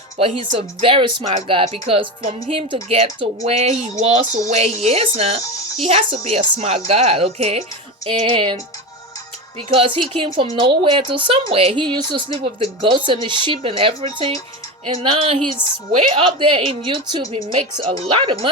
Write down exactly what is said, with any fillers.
but he's a very smart guy, because from him to get to where he was to where he is now, he has to be a smart guy, okay? And because he came from nowhere to somewhere. He used to sleep with the goats and the sheep and everything, and now he's way up there in YouTube. He makes a lot of money.